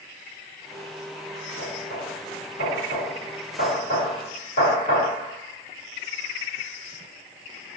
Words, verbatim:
(no speech)